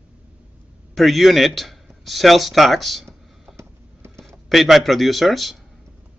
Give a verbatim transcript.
per unit sales tax paid by producers